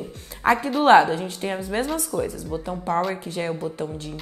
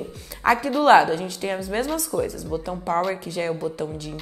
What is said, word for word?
Aqui do lado a gente tem as mesmas coisas, botão Power, que já é o botão de